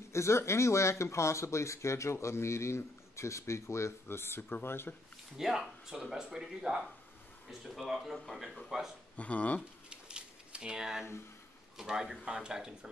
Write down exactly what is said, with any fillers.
Is there any way I can possibly schedule a meeting to speak with the supervisor? Yeah, so the best way to do that is to fill out an appointment request. Uh-huh. And provide your contact information.